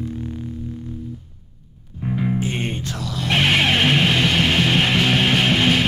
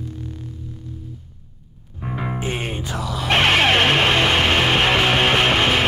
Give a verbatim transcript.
Eat.